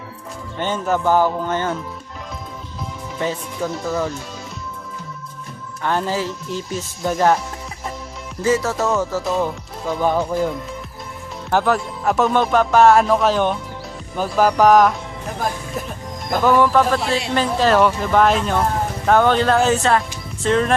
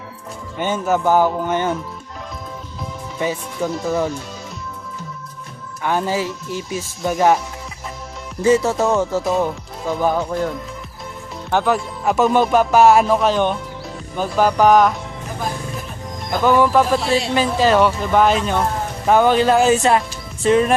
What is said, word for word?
Ngayon, trabaho ko ngayon. Pest control. Anay, ipis, daga. Hindi, totoo, totoo. Trabaho ko yun. Kapag, kapag magpapaano kayo, magpapa... Kapag magpapa-treatment kayo sa bahay nyo, tawag lang kayo sa zero nine